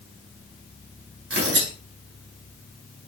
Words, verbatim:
(no speech)